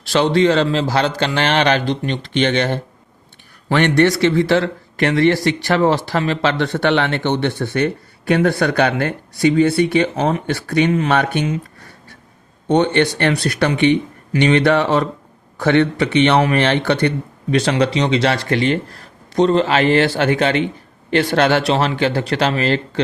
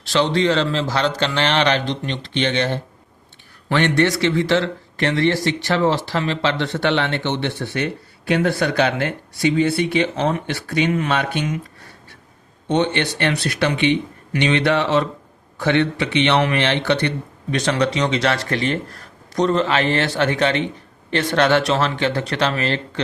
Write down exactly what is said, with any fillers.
Saudi अरब में भारत का नया राजदूत नियुक्त किया गया है। वहीं देश के भीतर केंद्रीय शिक्षा व्यवस्था में पारदर्शिता लाने के उद्देश्य से केंद्र सरकार ने सीबीएसई के on screen marking OSM system की निविदा और खरीद प्रक्रियाओं में आई कथित विसंगतियों की जांच के लिए पूर्व आईएएस अधिकारी एस राधा चौहान की अध्यक्षता में एक